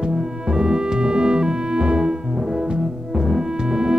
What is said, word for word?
(no speech)